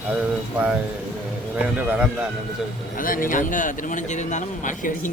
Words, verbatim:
அது இவன் வந்து வரான் தான் சொல்லி அதான் நீங்கள் அங்கே திருமணம் செய்திருந்தாலும்